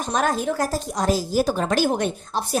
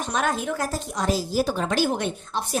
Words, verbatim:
हमारा हीरो कहता है कि अरे ये तो गड़बड़ी हो गई, अब से